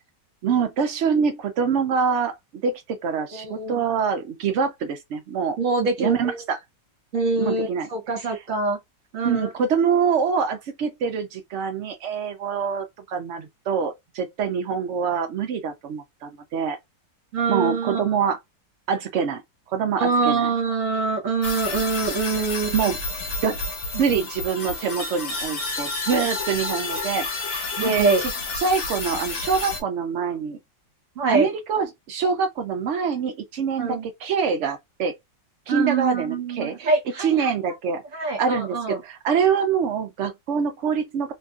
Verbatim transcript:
もう私はね、子供ができてから仕事うん。はギブアップですね。もうやもうできない。めました。もうでへえ、きない。そっかそっか。うん。うん、子供を預けてる時間に英語とかになると、絶対日本語は無理だと思ったので、うもう子供ん。は預けない。子供うは預けない。ん。うんうんうん。もうがっつり自分の手元に置いて、ずーっと日本語で、で、はい。ちっちゃい子の、あの、小学校の前に、アはい。メリカは小学校の前に1年だうん。け K があって、うキンダーガーデンの ん。は K、いはい1はい年だけはい。あるんですけど、うんうん。あれはもう学校の公立の